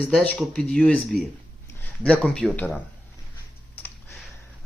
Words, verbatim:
Гніздечко під ю ес бі для комп'ютера.